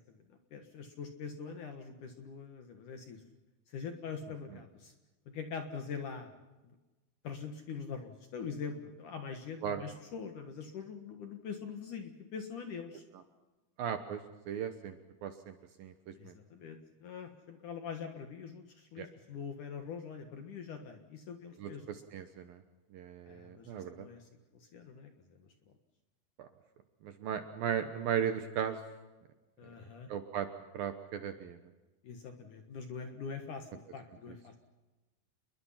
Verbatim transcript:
Exatamente. Não, porque as as pessoas pensam é nelas, não pensam no mas é assim, se a gente vai ao supermercado, se para que é que há de trazer lá trezentos quilos de arroz? Isto é um exemplo. Há mais gente, há mais Claro, pessoas, não é? Mas as pessoas não, não, não pensam no vizinho, que pensam é neles. pois não. Ah, pois, isso aí é sempre, é quase sempre assim, infelizmente. Exatamente. Ah, sempre que ela vai já para mim, os outros que se Yeah. lixam. Se não houver arroz, olha, para mim eu já tenho. Isso é o que eles Os outros pensam. paciência, não é? Yeah, yeah, É, yeah. mas Não, é isso não verdade. é assim que funciona, não é? Quer dizer, mas pronto. Pá, mas pronto. Mas mai- mai- na maioria dos casos é, Aham. é o prato, prato de cada dia, não é? Exatamente. Mas não é, não é fácil, de Acontece facto, não muito é isso. fácil.